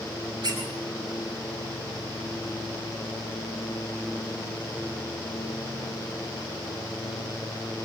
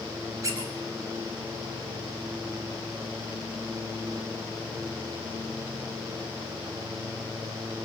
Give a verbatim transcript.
(no speech)